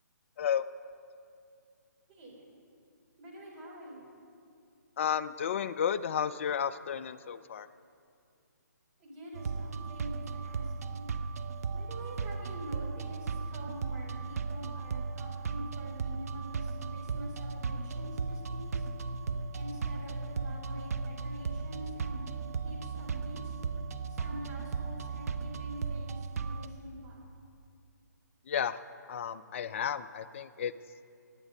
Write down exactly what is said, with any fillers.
Hello. Hey, by the way, how are you? I'm doing good. How's your afternoon so far? Good as well. Thank you for asking. By the way, have you noticed how more people are opting for minimalist Christmas celebrations these days instead of elaborate decorations and heaps of gifts? Some households are keeping things really simple. Yeah, um, I have. I think it's